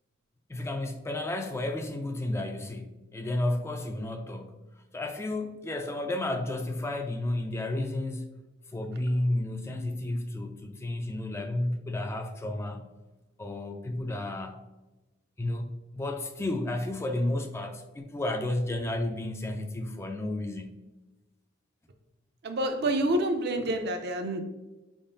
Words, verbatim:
If you can be penalized for every single thing that you say, and then of course you will not talk. So I feel yes, some of them are justified, you know, in their reasons for being, you know, sensitive to to things, you know, like maybe people that have trauma or people that are, you know, but still I feel for the most part, people are just generally being sensitive for no reason. But but you wouldn't blame them that they are